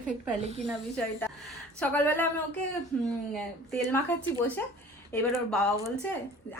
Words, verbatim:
Effect ফেলে কিনা বিষয়টা। সকালবেলা আমি ওকে তেল মাখাচ্ছি বসে, এবার ওর বাবা বলছে